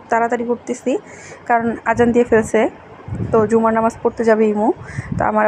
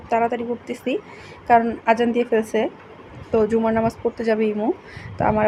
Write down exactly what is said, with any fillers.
তাড়াতাড়ি করতেছি কারণ আজান দিয়ে ফেলছে, তো জুমার নামাজ পড়তে যাবে ইমু। তো আমার